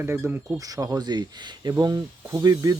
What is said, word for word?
একদম খুব সহজেই এবং খুবই